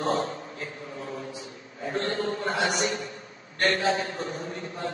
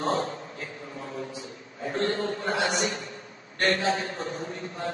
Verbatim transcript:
एक हाइड्रोजन ऊपर आंशिक डेल्टा